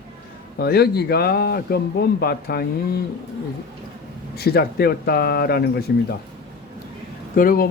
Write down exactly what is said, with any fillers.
어, 여기가 근본 바탕이 시작되었다라는 것입니다. 그리고